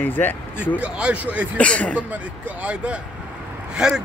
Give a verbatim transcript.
Şu... İki ay şu etiyi okudum ben iki ayda her